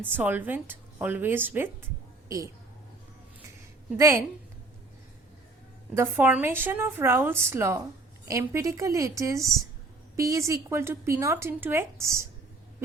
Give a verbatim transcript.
solvent always with A. Then the formation of Raoult's law, empirically it is P is equal to P naught into X.